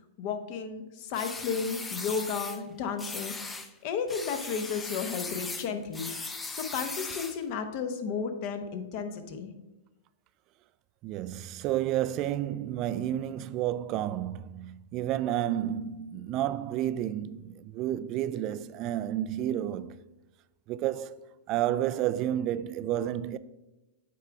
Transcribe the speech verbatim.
Walking, cycling, yoga, dancing, anything that raises your health rate gently. So, consistency matters more than intensity. Yes, so you're saying my evenings walk count, even I'm not breathing, bru- breathless and heroic, because I always assumed it wasn't.